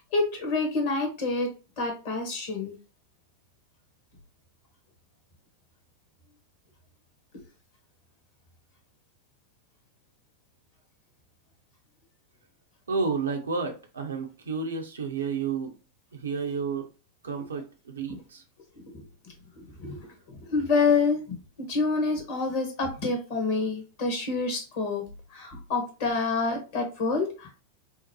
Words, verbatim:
It reignited that passion. Oh, like what? I am curious to hear you hear your comfort reads. Well, June is always up there for me. The sheer scope of the that world.